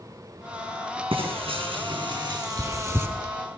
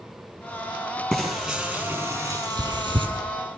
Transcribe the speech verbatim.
(no speech)